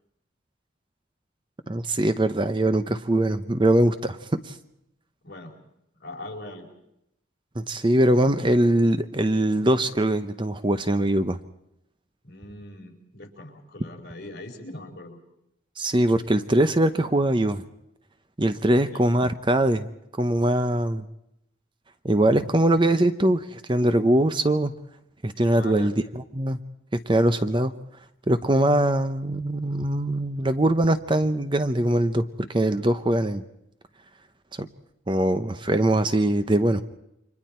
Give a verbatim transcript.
Sí, es verdad, yo nunca fui bueno, pero me gusta. Bueno, a- algo es algo. Sí, pero mam, el, el dos creo que intentamos jugar, si no me equivoco. Mm, desconozco, la verdad. Ahí, ahí sí que no me acuerdo. Sí, porque el tres era el que jugaba yo. Y el tres es como más arcade, como más... Igual es como lo que decís tú, gestión de recursos, gestionar tu Ah, ya. aldeano, gestionar los soldados. Pero es como más... mm, La curva no es tan grande como el dos, porque en el dos juegan en... Son como enfermos así de bueno.